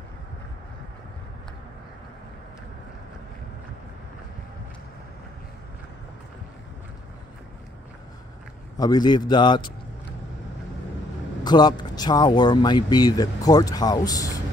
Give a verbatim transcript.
I believe that Clock Tower might be the courthouse.